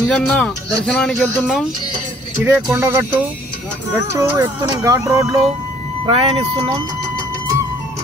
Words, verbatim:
అంజన్న దర్శనానికి వెళ్తున్నాం. ఇదే కొండగట్టు గట్టు ఎత్తున ఘాట్ రోడ్ లో ప్రయాణిస్తున్నాం.